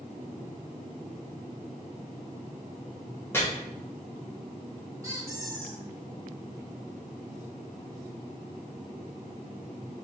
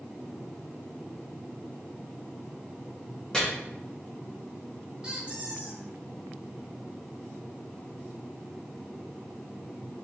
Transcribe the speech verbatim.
(no speech)